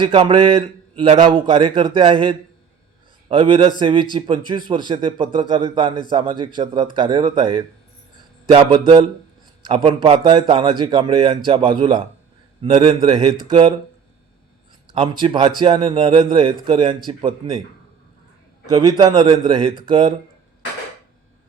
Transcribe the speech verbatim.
कांबळे लढाऊ कार्यकर्ते आहेत. अविरत सेवेची पंचवीस वर्षे ते पत्रकारिता आणि सामाजिक क्षेत्रात कार्यरत आहेत. त्याबद्दल आपण पाहताय तानाजी कांबळे यांच्या बाजूला नरेंद्र हेतकर, आमची भाची आणि नरेंद्र हेतकर यांची पत्नी कविता नरेंद्र हेतकर,